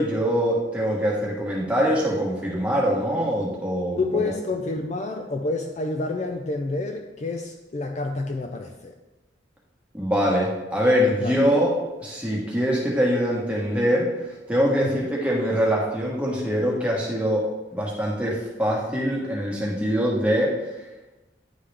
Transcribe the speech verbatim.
yo tengo que hacer comentarios o confirmar o no. O, o, Tú puedes ¿cómo? confirmar o puedes ayudarme a entender qué es la carta que me aparece. Vale, a ver, vale. yo, si quieres que te ayude a entender, tengo que decirte que mi relación considero que ha sido bastante fácil en el sentido de